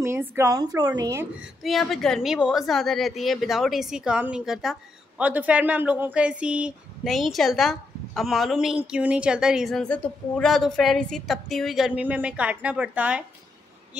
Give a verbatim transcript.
Means ground floor नहीं है, तो यहाँ पे गर्मी बहुत ज़्यादा रहती है, विदाउट एसी काम नहीं करता। और दोपहर में हम लोगों का एसी नहीं चलता, अब मालूम नहीं क्यों नहीं चलता रीज़न से, तो पूरा दोपहर इसी तपती हुई गर्मी में हमें काटना पड़ता है।